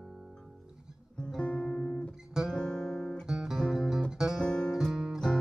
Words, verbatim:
(no speech)